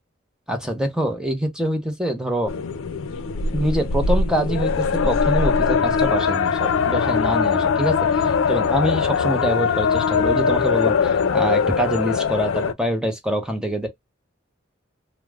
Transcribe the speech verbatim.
আচ্ছা দেখো, এই ক্ষেত্রে হইতেছে ধরো নিজের প্রথম কাজই হইতেছে কখনোই অফিসের কাজটা বাসায় নিয়ে আসা, বাসায় না নিয়ে আসা, ঠিক আছে? যেমন আমি সবসময় এটা অ্যাভয়েড করার চেষ্টা করি, ওই যে তোমাকে বললাম আহ, একটা কাজের লিস্ট করা, তারপর প্রায়োরিটাইজ করা ওখান থেকে।